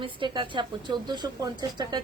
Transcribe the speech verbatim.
mistake আছে আপু, চোদ্দশো পঞ্চাশ টাকা